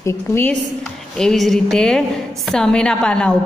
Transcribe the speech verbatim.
એકવીસ. એવી જ રીતે સામેના પાના ઉપર